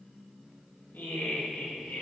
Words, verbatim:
Yeah, yeah, yeah.